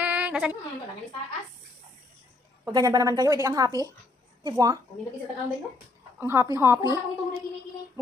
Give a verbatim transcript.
Nasaan? Pag ganyan ba naman kayo, edi ang happy. Diba? Ang happy-happy.